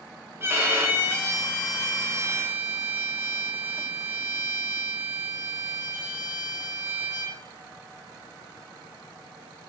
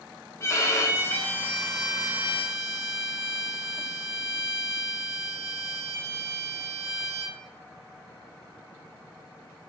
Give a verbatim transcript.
(no speech)